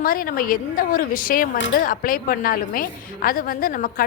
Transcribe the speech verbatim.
மாதிரி நம்ம எந்த ஒரு விஷயம் வந்து அப்ளை பண்ணாலுமே அது வந்து நம்ம